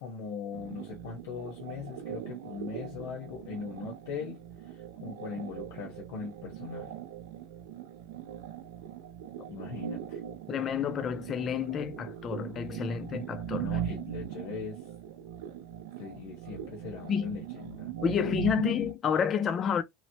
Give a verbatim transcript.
como no sé cuántos meses, creo que fue un mes o algo, en un hotel, como para involucrarse con el personaje. Imagínate. Tremendo, pero excelente actor, excelente actor. No, Heath Ledger es, sí, siempre será una leyenda. Oye, fíjate, ahora que estamos hablando